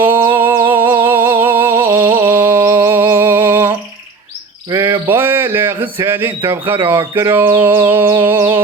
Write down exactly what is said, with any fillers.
ve bayleğ selin tevkara kıra